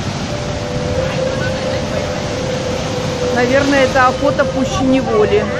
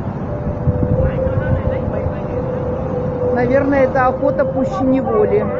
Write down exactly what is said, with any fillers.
Наверное, это охота пуще неволи.